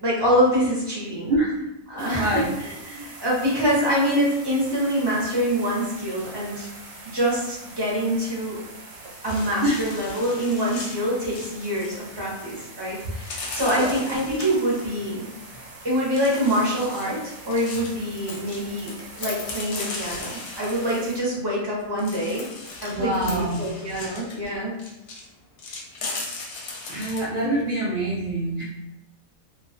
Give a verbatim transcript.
like all of this is cheating. Why? Uh, because I mean, it's instantly mastering one skill, and just getting to a master level in one skill takes years of practice, right? So I think I think it would be it would be like a martial art, or it would be maybe like playing the piano. I would like to just wake up one day and play wow. the piano. Yeah. Yeah, that would be amazing.